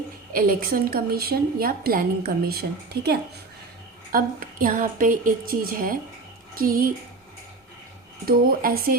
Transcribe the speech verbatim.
Election commission या planning commission, ठीक है। अब यहाँ पे एक चीज़ है कि दो ऐसे